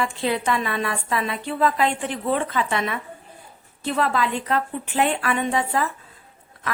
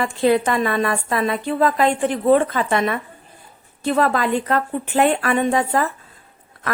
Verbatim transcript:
खेळताना, नाचताना किंवा काहीतरी गोड खाताना किंवा बालिका कुठल्याही आनंदाचा